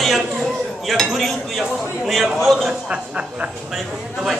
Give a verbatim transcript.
Як, як горілку, як, не як воду. Давай.